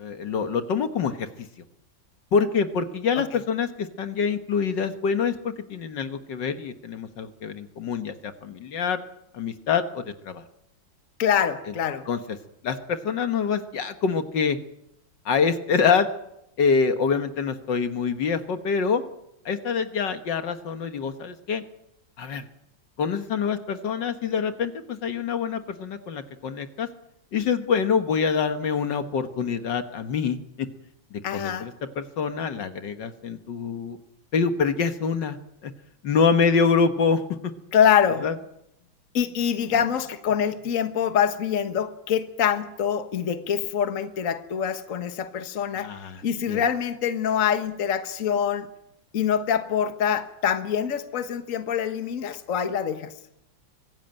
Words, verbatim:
Eh, lo lo tomo como ejercicio, ¿por qué? Porque ya las Okey. personas que están ya incluidas, bueno, es porque tienen algo que ver y tenemos algo que ver en común, ya sea familiar, amistad o de trabajo. Claro, claro. Entonces, las personas nuevas ya como que a esta edad, eh, obviamente no estoy muy viejo, pero a esta edad ya ya razono y digo: "¿Sabes qué? A ver, conoces a nuevas personas y de repente, pues, hay una buena persona con la que conectas", y dices: "Bueno, voy a darme una oportunidad a mí de conocer a Ajá. esta persona", la agregas en tu pero pero ya es una, no a medio grupo, Claro. ¿verdad? Y y digamos que con el tiempo vas viendo qué tanto y de qué forma interactúas con esa persona, y si Así es. realmente no hay interacción y no te aporta, ¿también después de un tiempo la eliminas o ahí la dejas?